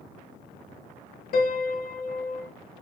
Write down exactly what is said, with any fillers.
(no speech)